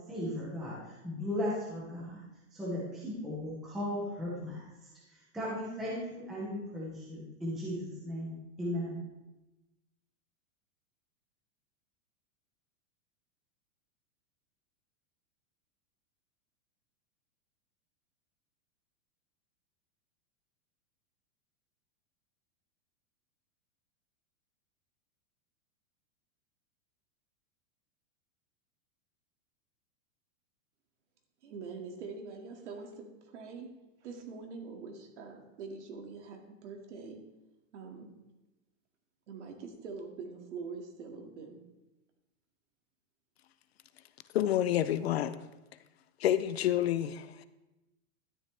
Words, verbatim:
favor, God. Bless her, God, so that people will call her blessed. God, we thank you and we praise you. In Jesus' name, amen. Amen. Is there anybody else that wants to pray this morning or wish uh, Lady Julia happy birthday? Um, the mic is still open. The floor is still open. Good morning, everyone. Lady Julie